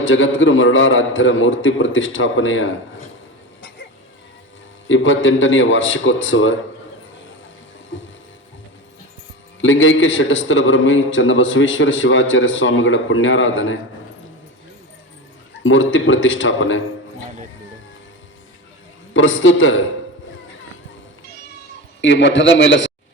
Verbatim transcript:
ಜಗದ್ಗುರು ಮರುಳಾರಾಧ್ಯರ ಮೂರ್ತಿ ಪ್ರತಿಷ್ಠಾಪನೆಯ ಇಪ್ಪತ್ತೆಂಟನೆಯ ವಾರ್ಷಿಕೋತ್ಸವ ಲಿಂಗೈಕ್ಯ ಶಟಸ್ಥಲ ಬ್ರಹ್ಮಿ ಚನ್ನಬಸವೇಶ್ವರ ಶಿವಾಚಾರ್ಯ ಸ್ವಾಮಿಗಳ ಪುಣ್ಯಾರಾಧನೆ, ಮೂರ್ತಿ ಪ್ರತಿಷ್ಠಾಪನೆ. ಪ್ರಸ್ತುತ ಈ ಮಠದ ಮೇಲೆ